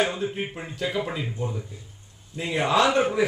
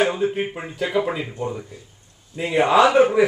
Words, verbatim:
வந்து ட்ரீட் பண்ணி செக்அப் பண்ணிட்டு போறதுக்கு. நீங்க ஆந்திர பிரதேஷ்